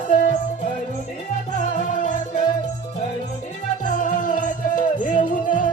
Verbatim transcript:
करुणी